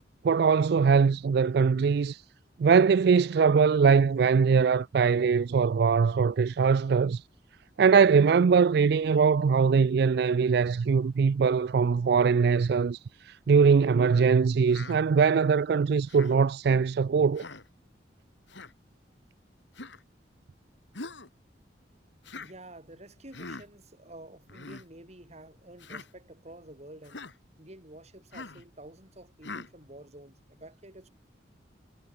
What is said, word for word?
but also helps other countries when they face trouble, like when there are pirates or wars or disasters. And I remember reading about how the Indian Navy rescued people from foreign nations during emergencies and when other countries could not send support. Yeah, the rescue missions uh, of Indian Navy have earned respect across the world, and Indian warships have saved thousands of people from war zones, evacuated